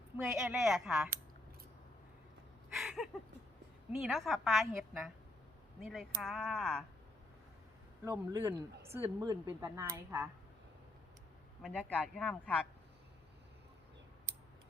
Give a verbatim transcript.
เมื่อยแอแล่ค่ะนี่เนาะค่ะปลาเห็ดนะนี่เลยค่ะล่มลื่นซื่นมื่นเป็นตะนายค่ะบรรยากาศงามคัก